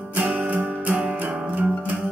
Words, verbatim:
(no speech)